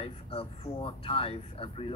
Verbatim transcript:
of four types of